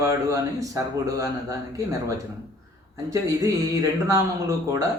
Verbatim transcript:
వాడు అని సర్వుడు అనే దానికి నిర్వచనం. అంటే ఇది ఈ రెండు నామములు కూడా